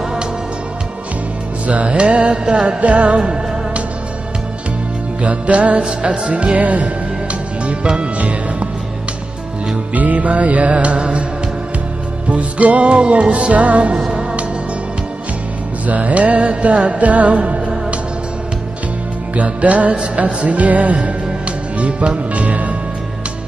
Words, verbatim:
За это дам гадать о цене не по мне, любимая. Пусть голову сам за это дам гадать о цене не по мне.